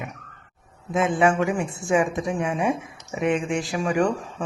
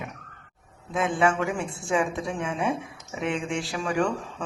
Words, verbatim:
ഇതെല്ലാം കൂടി മിക്സ് ചേർത്തിട്ട് ഞാൻ ഒരു ഏകദേശം ഒരു